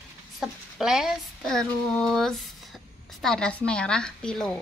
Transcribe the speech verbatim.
Splash, terus Stardust merah, Pillow.